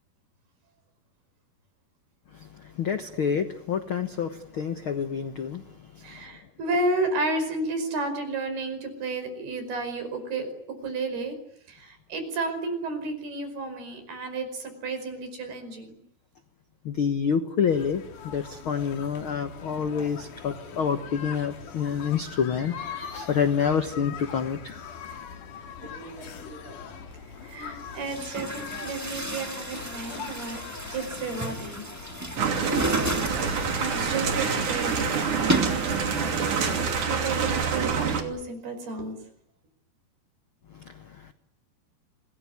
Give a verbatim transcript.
That's great. What kinds of things have you been doing? Well, I recently started learning to play the the uke- ukulele. It's something completely new for me and it's surprisingly challenging. The ukulele, that's fun, you know. I've always thought about picking up an instrument, but I never seem to commit. It's defi- definitely a commitment, but it's rewarding. You just get to play with your hands, even if it's just a few simple sounds.